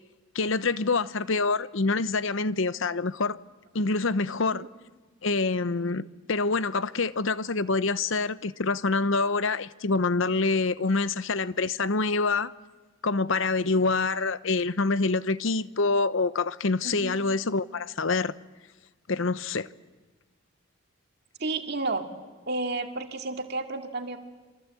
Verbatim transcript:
que el otro equipo va a ser peor y no necesariamente, o sea, a lo mejor incluso es mejor. Eh, pero bueno, capaz que otra cosa que podría hacer, que estoy razonando ahora, es tipo mandarle un mensaje a la empresa nueva, como para averiguar eh, los nombres del otro equipo, o capaz que no sé, algo de eso como para saber, pero no sé. Sí y no, eh, porque siento que de pronto también